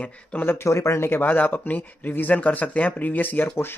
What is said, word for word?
तो मतलब थ्योरी पढ़ने के बाद आप अपनी रिवीजन कर सकते हैं प्रीवियस ईयर क्वेश्चन